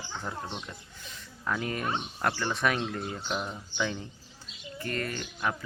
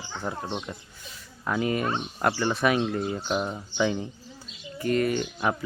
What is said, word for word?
सारखं डोक्यात. आणि आपल्याला सांगितले एका ताईने की आपल्या